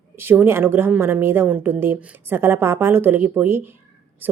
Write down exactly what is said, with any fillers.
శివుని అనుగ్రహం మన మీద ఉంటుంది. సకల పాపాలు తొలగిపోయి